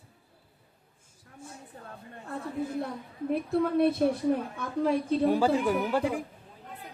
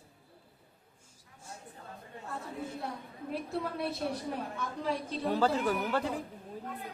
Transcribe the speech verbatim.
আজ বুঝলাম মৃত্যু মানে শেষ নয়, আপনার কি মোমবাতি মোমবাতি